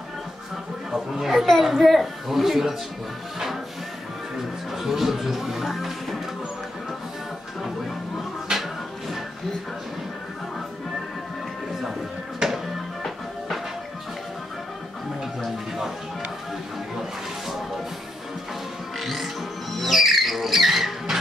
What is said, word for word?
Kapının nerede? Onu dışarı çıktı. Sonra da güzel. Nereden?